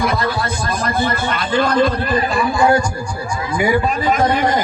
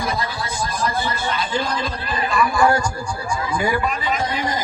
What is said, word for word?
સામાજિક આગેવાની તરીકે કામ કરે છે. મહેરબાની કરીને